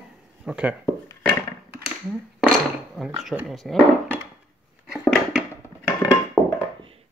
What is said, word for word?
Okay. Dann extract das, ne?